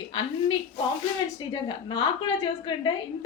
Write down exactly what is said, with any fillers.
అన్ని కాంప్లిమెంట్స్ నిజంగా నాకు కూడా చూసుకుంటే ఇంత